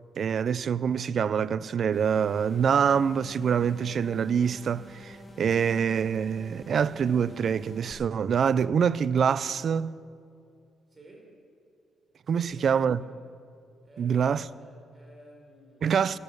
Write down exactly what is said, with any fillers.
E adesso come si chiama la canzone? Uh, Numb sicuramente c'è nella lista. E, e altre due o tre che adesso... ah, de- una che è Glass. Sì? Come si chiama? Glass? Eh, ehm, Cast?